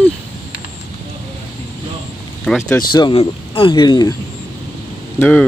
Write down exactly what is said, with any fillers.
Rasa song aku akhirnya. Duh.